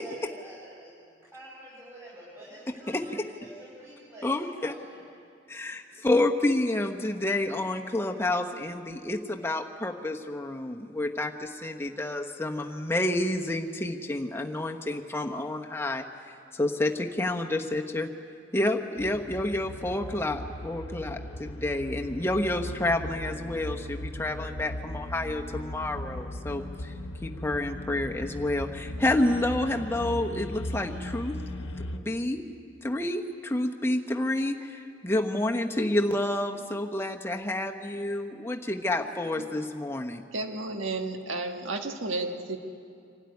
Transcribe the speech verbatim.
Okay. four p.m. today on Clubhouse in the It's About Purpose room, where Doctor Cindy does some amazing teaching, anointing from on high. So set your calendar, set your, yep, yep, Yo-Yo, four o'clock, four o'clock today. And Yo-Yo's traveling as well. She'll be traveling back from Ohio tomorrow. So keep her in prayer as well. Hello, hello. It looks like Truth B three, Truth B three. Good morning to you, love. So glad to have you. What you got for us this morning? Good morning. Um, I just wanted to